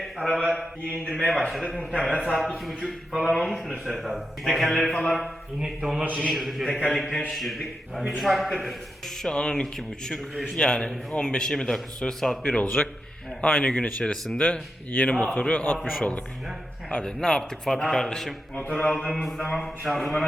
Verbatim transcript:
araba diye indirmeye başladık. Muhtemelen saat iki buçuk falan olmuştur Serhat abi. Tekerleri falan inek de onları şişirdik. Tekerleklerini şişirdik. Yani üç hakkıdır. Şu an on iki buçuk yani on beş yirmi dakika sonra saat bir olacak. Evet. Aynı gün içerisinde yeni motoru atmış olduk. Hadi ne yaptık Fatih kardeşim? Motoru aldığımız zaman şanzımana